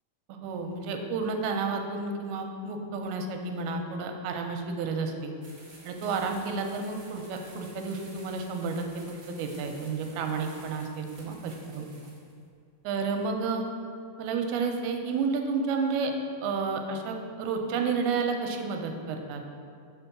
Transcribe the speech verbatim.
हो, म्हणजे पूर्ण तणावातून किंवा मुक्त होण्यासाठी म्हणा, थोडं आरामाची गरज असते आणि तो आराम केला तर मग पुढच्या पुढच्या दिवशी तुम्हाला शंभर टक्के तुमचं देता येतं, म्हणजे प्रामाणिकपणा असेल किंवा कशाही बाबतीत. तर अ, मग अ, मला विचारायचं आहे, ही मूल्य तुमच्या म्हणजे अ, अशा रोजच्या निर्णयाला कशी मदत करतात?